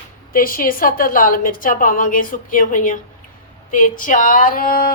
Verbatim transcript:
ਤੇ ਛੇ ਸੱਤ ਲਾਲ ਮਿਰਚਾਂ ਪਾਵਾਂਗੇ ਸੁੱਕੀਆਂ ਹੋਈਆਂ, ਤੇ ਚਾਰ